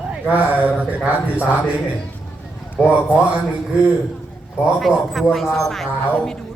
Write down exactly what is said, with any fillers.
ก็ราชการที่สามเองเนี่ยบอกขออันหนึ่งคือขอครอบครัวลาวขาว